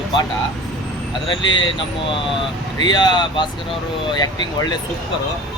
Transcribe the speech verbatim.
ಪಾಠ. ಅದರಲ್ಲಿ ನಮ್ಮ ರಿಯಾ ಭಾಸ್ಕರ್ ಅವರು ಆ್ಯಕ್ಟಿಂಗ್ ಒಳ್ಳೆ ಸೂಪರು.